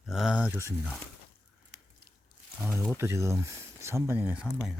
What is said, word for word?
아, 좋습니다. 아, 이것도 지금 삼 번이네, 삼 번이다.